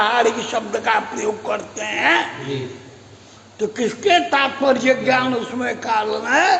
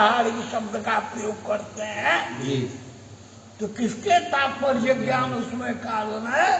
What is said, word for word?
पहाड़ी शब्द का प्रयोग करते हैं तो किसके तात्पर्य ज्ञान उसमें कारण है?